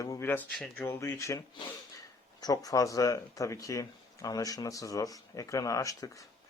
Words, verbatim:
Bu biraz Çince olduğu için çok fazla tabii ki anlaşılması zor. Ekranı açtık.